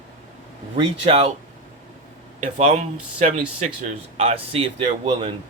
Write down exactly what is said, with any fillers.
reach out. If I'm seventy-sixers, I see if they're willing